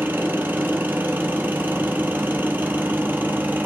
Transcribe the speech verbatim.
(no speech)